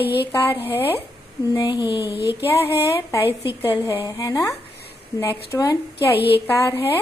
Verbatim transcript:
ये कार है? नहीं। ये क्या है? बाइसिकल है, है ना। नेक्स्ट वन, क्या ये कार है?